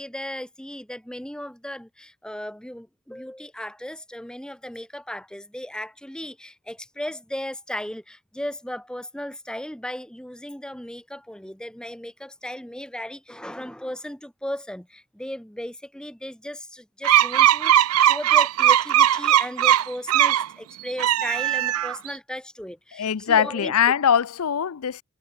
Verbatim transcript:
they see that many of the uh, beau- beauty artists, uh, many of the makeup artists, they actually express their style, just uh, personal style, by using the makeup only. That my makeup style may vary from person to person. They basically, they just just want to show their creativity and their personal express style and the personal touch to it. So Exactly. obviously, And also this